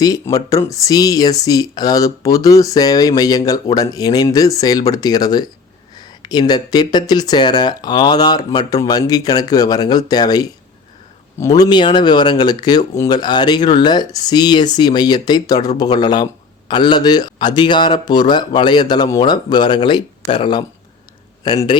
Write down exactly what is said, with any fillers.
மற்றும் C S C அதாவது பொது சேவை மையங்கள் உடன் இணைந்து செயல்படுத்துகிறது. இந்த திட்டத்தில் சேர ஆதார் மற்றும் வங்கி கணக்கு விவரங்கள் தேவை. முழுமையான விவரங்களுக்கு உங்கள் அருகிலுள்ள சி எஸ் சி மையத்தை தொடர்பு கொள்ளலாம் அல்லது அதிகாரப்பூர்வ வலைதளம் மூலம் விவரங்களை பெறலாம். நன்றி.